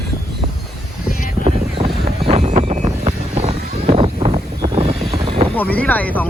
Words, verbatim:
ผมมีที่ไหนสอง